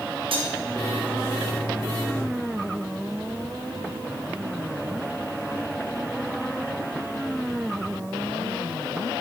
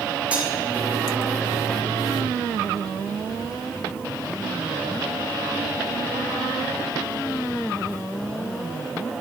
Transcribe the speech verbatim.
(no speech)